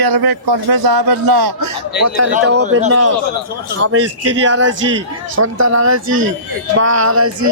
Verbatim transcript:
Confess হবেন না, প্রতারিত হবেন না। আমি স্ত্রী হারাইছি, সন্তান হারাইছি, মা হারাইছি।